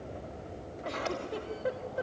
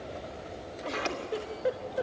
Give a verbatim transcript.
(no speech)